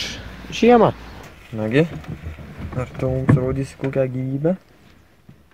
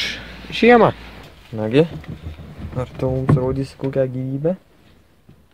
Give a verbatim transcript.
žiemą. Nagi, ar tu mums rodysi kokią gyvybę?